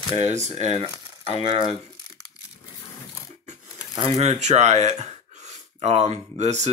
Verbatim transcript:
is, and I'm gonna I'm gonna try it. Um, this is